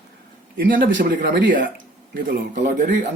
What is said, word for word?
Ini Anda bisa beli ke Gramedia gitu loh. Kalau dari